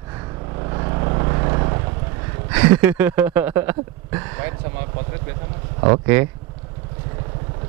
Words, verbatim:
White sama potret biasa mas. Oke.